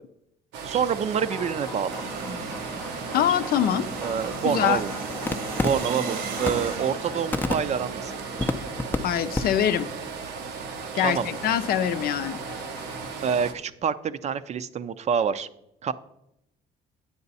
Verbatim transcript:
Sonra bunları birbirine bağla. Aa tamam. Ee, Bornova bu. Bornova bu. Ee, Orta Doğu mutfağıyla aran nasıl? Hayır, severim. Gerçekten tamam. Severim yani. Ee, Küçük Park'ta bir tane Filistin mutfağı var. Ka